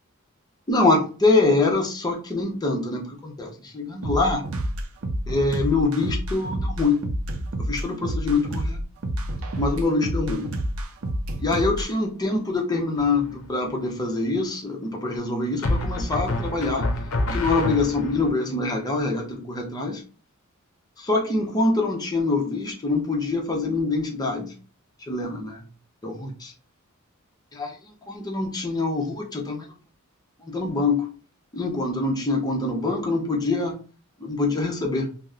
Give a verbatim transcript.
Não, até era, só que nem tanto, né? Porque acontece, chegando lá, é, meu visto deu ruim. Eu fiz todo o procedimento correto, mas o meu visto deu ruim. E aí eu tinha um tempo determinado para poder fazer isso, para poder resolver isso, para começar a trabalhar, que não era obrigação minha, obrigação do R H, o R H teve que correr atrás. Só que enquanto eu não tinha meu visto, eu não podia fazer minha identidade chilena, né? Que é o R U T. E aí, enquanto eu não tinha o R U T, eu também não tinha conta no banco. E enquanto eu não tinha conta no banco, eu não podia, não podia receber.